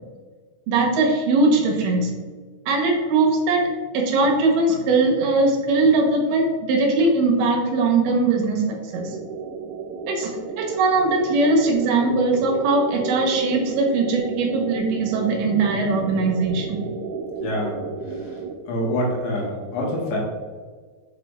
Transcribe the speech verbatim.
That's a huge difference. And it proves that H R driven skill, uh, skill development directly impacts long term business success. It's, it's one of the clearest examples of how H R shapes the future capabilities of the entire organization. Yeah. Uh, what uh, also